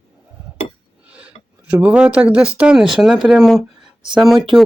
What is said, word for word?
Буває так достанеш, вона прямо самотек